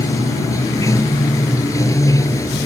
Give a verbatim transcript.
(no speech)